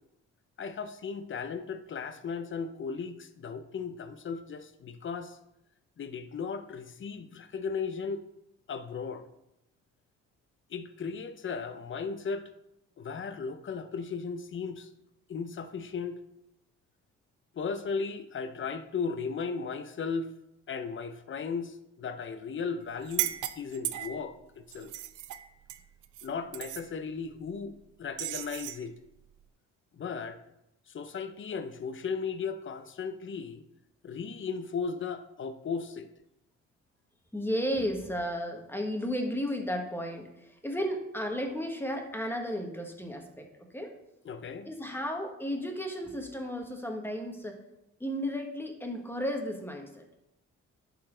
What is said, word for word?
I have seen talented classmates and colleagues doubting themselves just because they did not receive recognition abroad. It creates a mindset where local appreciation seems insufficient. Personally, I try to remind myself and my friends that our real value is in work itself, not necessarily who recognize it. But society and social media constantly reinforce the opposite. Yes, uh, I do agree with that point. Even uh, let me share another interesting aspect, okay? Okay? Is how education system also sometimes uh, indirectly encourage this mindset.